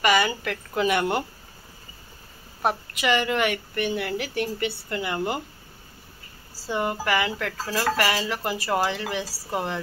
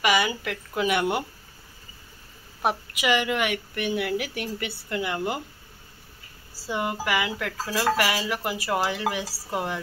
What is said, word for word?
Pan పెట్టుకున్నాము. పప్పుచారు అయిపోయిందండి, దింపేసుకున్నాము. సో పాన్ పెట్టుకున్నాం. ప్యాన్లో కొంచెం ఆయిల్ వేసుకోవాలి.